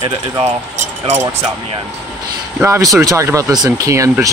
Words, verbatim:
it, it all it all works out in the end. You know, obviously we talked about this in Cannes, but